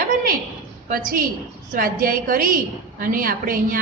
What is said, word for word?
બરાબર ને? પછી સ્વાધ્યાય કરી અને આપણે અહીંયા